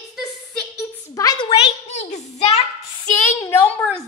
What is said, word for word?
It's the it's by the way the exact same numbers.